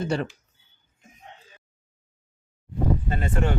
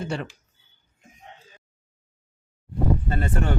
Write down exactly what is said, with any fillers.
ಇದ್ದರು. ನನ್ನ ಹೆಸರು